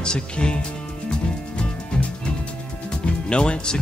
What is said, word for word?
It's a key. No, it's a